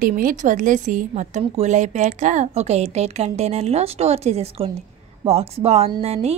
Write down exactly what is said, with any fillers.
Thirty minutes వదిలేసి మొత్తం cool అయిపోయాక ఒక ఎయిర్ టైట్ కంటైనర్లో స్టోర్ చేసేసుకోండి. బాక్స్ బాగుందని